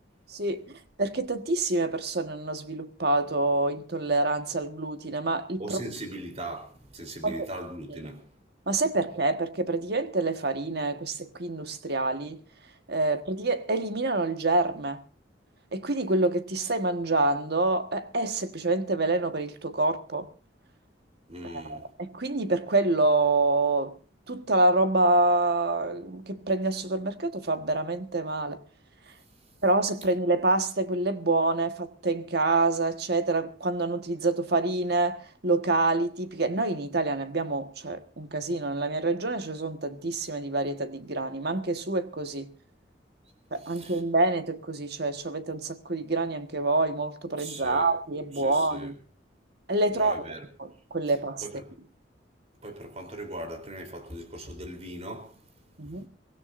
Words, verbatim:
Sì, perché tantissime persone hanno sviluppato intolleranza al glutine, ma il O problema... sensibilità, sensibilità al glutine. Ma sai perché? Perché praticamente le farine, queste qui industriali, eh, pratica- eliminano il germe. E quindi quello che ti stai mangiando eh, è semplicemente veleno per il tuo corpo. Mm, Eh, E quindi per quello tutta la roba che prendi al supermercato fa veramente male. Però se prendi le paste, quelle buone, fatte in casa, eccetera, quando hanno utilizzato farine locali, tipiche, noi in Italia ne abbiamo, cioè, un casino, nella mia regione ce ne sono tantissime di varietà di grani, ma anche su è così. Cioè, anche in Veneto è così, cioè ci avete un sacco di grani anche voi, molto sì, pregiati e sì, buoni. sì. E le No, è trovo vero. quelle Poi paste per, qui. poi per quanto riguarda, prima hai fatto il discorso del vino, Mhm.